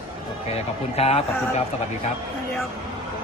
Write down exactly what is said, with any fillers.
โอเคขอบคุณครับขอบคุณครับสวัสดีครับ